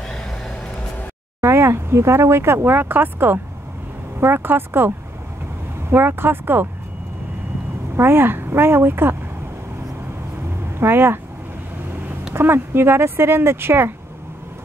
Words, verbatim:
Raya, you gotta wake up. We're at Costco. We're at Costco. We're at Costco. Raya, Raya, wake up. Raya, come on. You gotta sit in the chair.